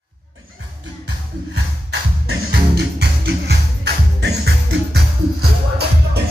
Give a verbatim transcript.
(no speech)